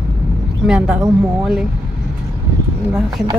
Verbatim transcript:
Me han dado un mole. La gente